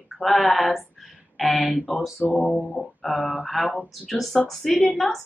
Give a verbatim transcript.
class, and also uh, how to just succeed in nursing.